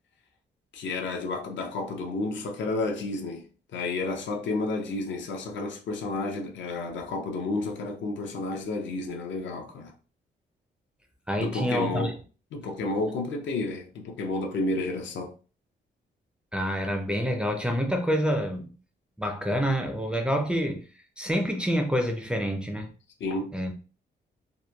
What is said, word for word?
que era de uma, da Copa do Mundo, só que era da Disney. Daí era só tema da Disney, só, só que era os personagens é, da Copa do Mundo, só que era com personagens da Disney, era legal, cara. Do Aí tinha o Pokémon. também. Do Pokémon eu completei, velho. Do Pokémon da primeira geração. Ah, era bem legal. Tinha muita coisa bacana. O legal é que sempre tinha coisa diferente, né? Sim.